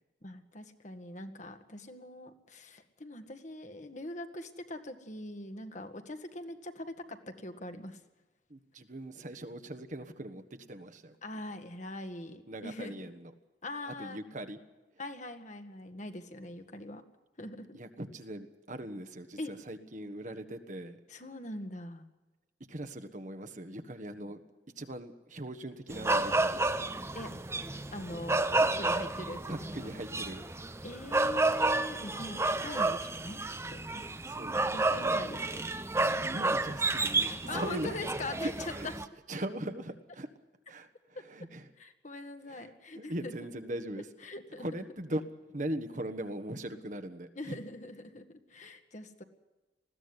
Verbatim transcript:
まあ確かになんか私も、でも私留学してた時、なんかお茶漬けめっちゃ食べたかった記憶あります。自分最初お茶漬けの袋持ってきてましたよ。ああ、偉い。長谷園の。あとゆあかり。あ、はいはいはいはい。ないですよね、ゆかりは。いや、こっちであるんですよ。実はえ、最近売られてて、そうなんだ。いくらすると思います？ゆかり、あの、一番標準的な味ですよ。え、あの、パックに入ってるやつパックにですか？入ってる。えー、え、でも高いんでしょうね、きっと。そう。わかんないですけど。めっちゃする。あ、そんな、本当ですか？当たっちゃった。ちょ、ごめんなさい。いや、全然大丈夫です。これってど、何に転んでも面白くなるんで。ジャスト